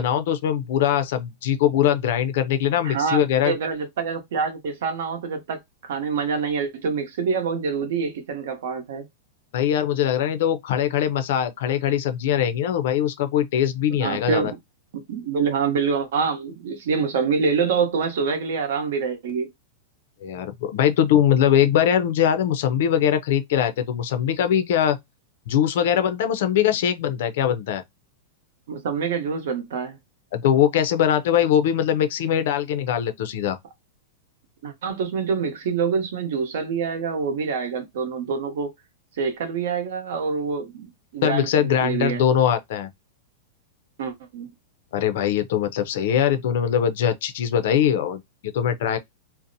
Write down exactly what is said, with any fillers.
बनाऊँ तो उसमें पूरा सब्जी को पूरा ग्राइंड करने के लिए ना मिक्सी हाँ, वगैरह। सही कह रहे हो, जब तक अगर प्याज पिसा ना हो तो जब तक खाने में मजा नहीं है। तो मिक्सी भी है, बहुत जरूरी है, किचन का पार्ट है। भाई यार मुझे लग रहा है नहीं तो वो खड़े खड़े मसा खड़े खड़ी सब्जियां रहेंगी ना तो भाई उसका कोई टेस्ट भी नहीं हाँ आएगा फिर, ज्यादा। बिल हाँ बिल हाँ, इसलिए मौसमी ले लो तो तुम्हें सुबह के लिए आराम भी रहेगी। यार भाई तो तू मतलब एक बार यार मुझे याद है मौसम्बी वगैरह खरीद के लाए थे तो मौसम्बी का भी क्या जूस वगैरह बनता है, मौसम्बी का शेक बनता है, क्या बनता है? मौसमी का जूस बनता है। तो वो कैसे बनाते हो भाई? वो भी मतलब मिक्सी में ही डाल के निकाल लेते हो सीधा? हाँ, तो उसमें जो मिक्सी लोगे उसमें जूसर भी आएगा, वो भी आएगा, दोनों दोनों को सेकर भी आएगा और वो मिक्सर मिक्सर ग्राइंड करके भी ग्राइंडर आएगा। दोनों आता है? हम्म। अरे भाई ये तो मतलब सही है यार, ये तूने मतलब अच्छा अच्छी चीज बताई और ये तो मैं ट्राई